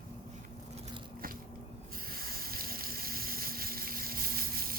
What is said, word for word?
(no speech)